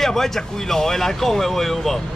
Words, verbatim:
你也不爱食规路的来讲的话有无？